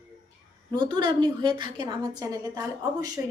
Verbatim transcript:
নতুন আপনি হয়ে থাকেন আমার চ্যানেলে, তাহলে অবশ্যই